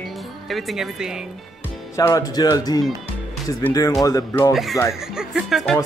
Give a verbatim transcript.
Everything, everything. Shout out to Geraldine. She's been doing all the blogs, like, it's awesome.